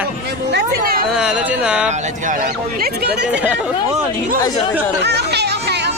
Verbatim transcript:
That's enough. Ah, that's enough. Let's go. Let's go. That's enough. Oh, sorry, sorry. Okay, okay,